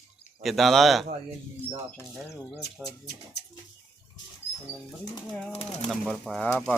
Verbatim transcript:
ਕਿੱਦਾਂ ਦਾ ਆ ਨੰਬਰ ਪਾਇਆ